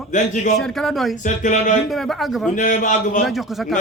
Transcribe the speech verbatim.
denc ko seet ka la doy seet ka la doy bu ñu demee ba àgg fa bu ñu demee ba àgg fa nga jox ko sa